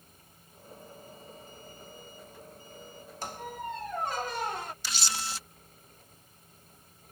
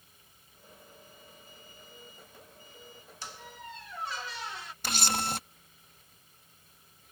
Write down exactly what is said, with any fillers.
(no speech)